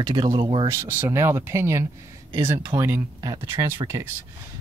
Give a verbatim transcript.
to get a little worse. So now the pinion isn't pointing at the transfer case.